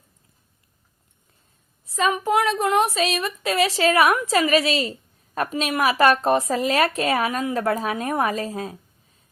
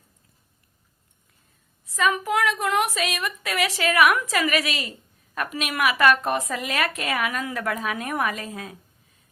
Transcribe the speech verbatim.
संपूर्ण गुणों से युक्त वे श्री रामचंद्र जी अपनी माता कौशल्या के आनंद बढ़ाने वाले हैं।